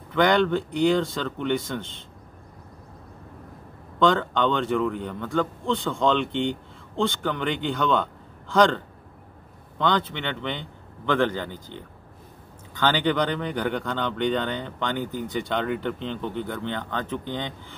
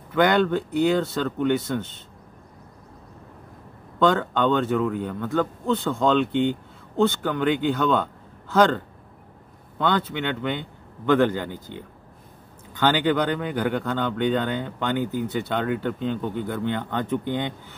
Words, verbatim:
Twelve air circulations per hour ज़रूरी है। मतलब उस हॉल की, उस कमरे की हवा हर पाँच मिनट में बदल जानी चाहिए। खाने के बारे में, घर का खाना आप ले जा रहे हैं, पानी तीन से चार लीटर पिएं क्योंकि गर्मियाँ आ चुकी हैं।